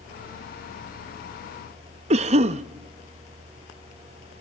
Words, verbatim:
(no speech)